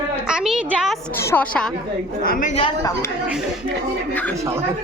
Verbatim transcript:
আমি জাস্ট শশা আমি জাস্ট